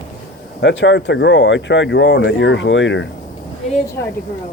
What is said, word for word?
That's hard to grow. I tried growing oh, it yeah. years later. It is hard to grow.